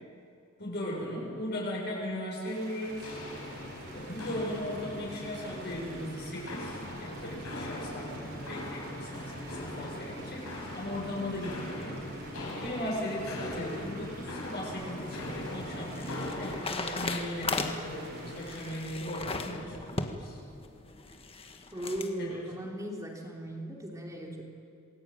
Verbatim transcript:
Bu dördünün buradayken üniversiteye koyuyoruz. Bu dördünün ortalama ikişer saat yayınımızda sekiz. ikişer saat bekleyeceksiniz. Fazla gelecek. Ama ortalamada gidiyor. Üniversitede bir saat yayınımızda dokuz bahsettiğimiz şekilde akşam akşam yayınımızda ortalamada. Evet, o zaman neyiz akşam yayınında? Biz nereye geçiyoruz?